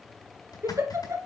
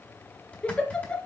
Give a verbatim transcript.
(no speech)